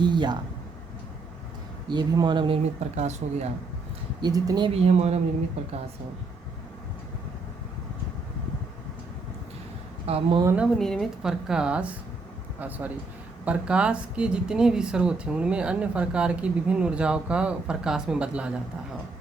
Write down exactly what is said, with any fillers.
दिया, ये भी मानव निर्मित प्रकाश हो गया। ये जितने भी हैं मानव निर्मित प्रकाश हैं। मानव निर्मित प्रकाश सॉरी प्रकाश के जितने भी स्रोत हैं उनमें अन्य प्रकार की विभिन्न ऊर्जाओं का प्रकाश में बदला जाता है।